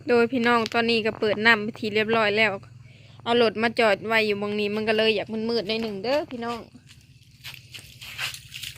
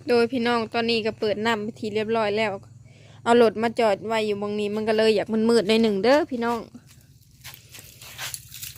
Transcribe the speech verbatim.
โดยพี่น้องตอนนี้ก็เปิดน้ำไปทีเรียบร้อยแล้วเอารถมาจอดไว้อยู่บางนี้มันก็เลยอยากมืดๆในหนึ่งเด้อพี่น้อง